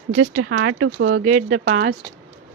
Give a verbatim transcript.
just hard to forget the past.